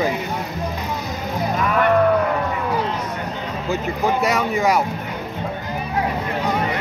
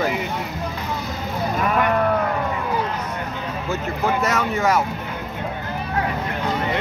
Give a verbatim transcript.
Put your foot down, you're out.